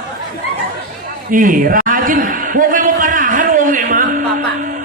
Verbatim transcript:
Ih, rajin. Wong e mau parahan wong e mah. Bapak.